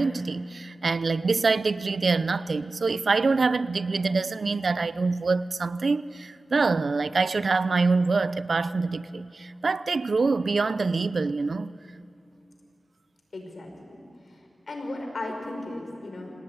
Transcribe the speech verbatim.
identity. And like beside degree, they are nothing. So if I don't have a degree, that doesn't mean that I don't worth something. Well, like I should have my own worth apart from the degree. But they grow beyond the label, you know. Exactly. And what I think is, you know,